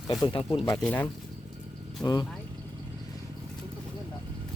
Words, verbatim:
ไปเบิ่งทางพุ่นบาดนี้นั้นอืม